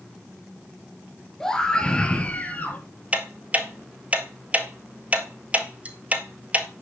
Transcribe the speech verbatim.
(no speech)